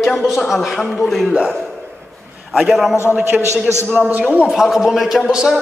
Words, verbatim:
Kan bo'lsa alhamdulillah. Agar Ramazonni kelishligi siz bilan bizga umuman farqi bo'lmayotgan bo'lsa,